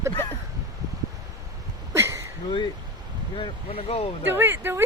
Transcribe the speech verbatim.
Do we, you wanna go over there? Do we, do we